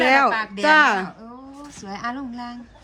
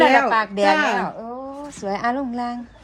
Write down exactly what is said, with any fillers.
แล้วปากแดงแล้วโอ้สวยอาลงล่าง